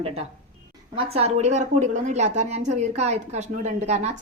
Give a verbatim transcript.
കേട്ടോ. അച്ചാർ പൊടി വേറെ പൊടികളൊന്നും ഇല്ലാത്തതാണ് ഞാൻ ചെറിയൊരു കായ കഷ്ണം ഇടുന്നുണ്ട്. കാരണം